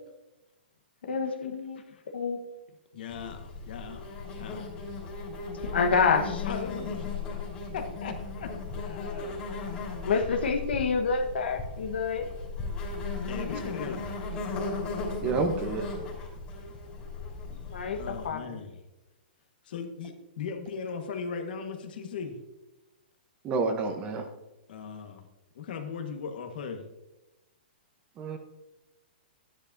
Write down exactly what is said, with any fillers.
Yeah, yeah. Oh my gosh. Mister Tasty, you good, sir? You good? Yeah, I'm good. Why are you so quiet? So, do you have a piano in front of you right now, Mister T C? No, I don't, man. Uh, what kind of board do you work or play? Mm.